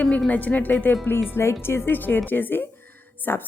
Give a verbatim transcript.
మీకు నచ్చినట్లయితే please like చేసి షేర్ చేసి సబ్స్క్రైబ్